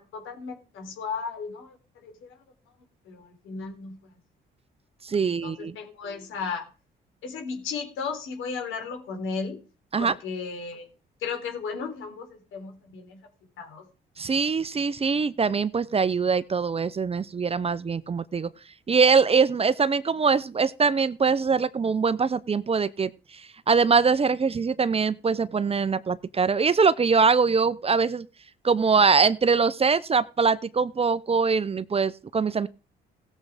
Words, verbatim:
totalmente casual, ¿no? Pareciera algo tonto, pero al final no fue así. Entonces Sí. tengo esa, ese bichito, sí voy a hablarlo con él, Ajá. porque creo que es bueno que ambos estemos también ejercitados. Sí, sí, sí, también pues te ayuda y todo eso, no estuviera más bien, como te digo. Y él es, es también como, es, es también puedes hacerle como un buen pasatiempo de que, además de hacer ejercicio, también pues se ponen a platicar. Y eso es lo que yo hago, yo a veces como ah, entre los sets ah, platico un poco y, y, pues con mis amigos